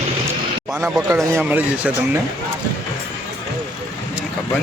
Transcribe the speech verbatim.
પાના પકડ અહીંયા મળી જશે તમને.